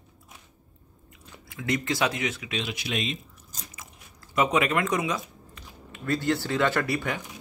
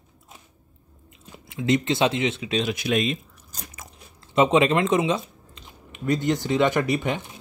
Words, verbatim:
Deep के साथ ही जो इसकी टेस्ट अच्छी लगेगी। तो आपको रेकमेंड करूँगा विद ये श्रीराचा डीप है